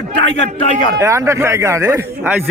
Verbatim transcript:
tiger tiger under tiger